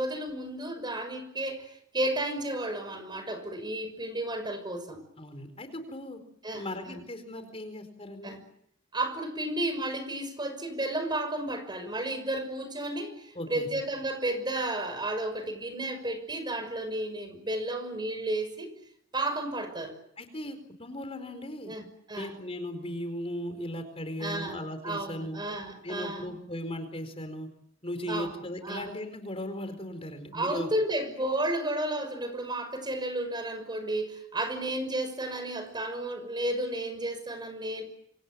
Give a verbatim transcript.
రోజుల ముందు దానికే కేటాయించేవాళ్ళం అన్నమాట అప్పుడు ఈ పిండి వంటల కోసం. అవునండి. అయితే ఇప్పుడు ఆ! ఆ! మరగెట్టేసిన తర్వాత ఏం ఆ! చేస్తారండి? అప్పుడు పిండి మళ్ళీ తీసుకొచ్చి బెల్లం పాకం పట్టాలి. మళ్ళీ ఇద్దరు కూర్చొని ఓకే. ప్రత్యేకంగా పెద్ద అదొకటి గిన్నె పెట్టి దాంట్లోని ని బెల్లం, నీళ్ళేసి పాకం పడతారు. అయితే కుటుంబంలోనండి ఆ! ఆ! నే నేను బియ్యము ఇలా ఆ! కడిగాను, అలా అవును. చేశాను. ఆ! ఆ! నేనప్పుడు పొయ్యి మంటేసాను. నువ్వు చేయొచ్చు అవును. కదా! ఆ! ఇలాంటియన్నీ గొడవలు పడుతూ ఉంటారండి. మీరు అవుతుంటాయి. బోలెడు గొడవలవుతుంటాయి. ఇప్పుడు మా అక్క చెల్లెలున్నారనుకోండి, అది నేను చేస్తానని తను లేదు నేను చేస్తానని నేను